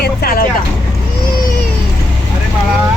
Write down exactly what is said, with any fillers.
चालवता.